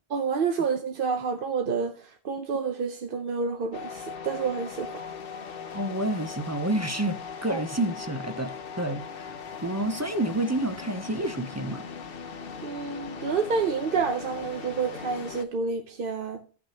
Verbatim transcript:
哦，完全是我的兴趣爱好，跟我的工作和学习都没有任何关系，但是我很喜欢。哦，我也很喜欢，我也是个人兴趣来的。对，哦，所以你会经常看一些艺术片吗？嗯，比如在影展上面就会看一些独立片，